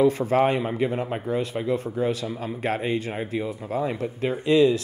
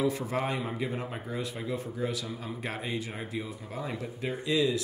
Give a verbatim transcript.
go for volume, I'm giving up my gross. If I go for gross, I'm, I'm got age and I deal with my volume. But there is